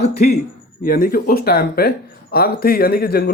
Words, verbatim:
थी, यानी कि उस टाइम पे आग थी, यानी कि जंगल